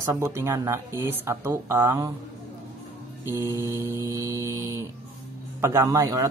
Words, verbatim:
Sa butingan na is ato ang i pagamay or